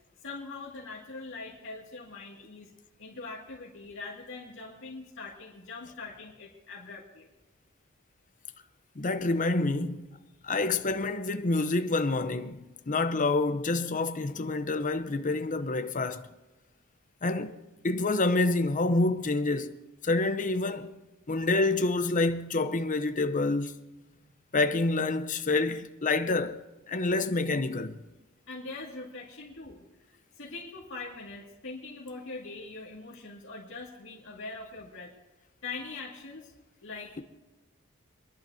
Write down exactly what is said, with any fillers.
Somehow the natural light helps your mind ease into activity rather than jumping starting jump starting it abruptly. That remind me, I experiment with music one morning. Not loud, just soft instrumental while preparing the breakfast. And it was amazing how mood changes. Suddenly even mundane chores like chopping vegetables, packing lunch felt lighter and less mechanical. And there's reflection too. Sitting for five minutes, thinking about your day, your emotions, or just being aware of your breath. Tiny actions like